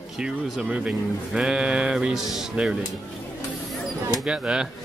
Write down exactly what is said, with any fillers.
Queues are moving very slowly. We'll get there.